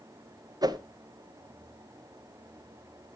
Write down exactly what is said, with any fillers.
(no speech)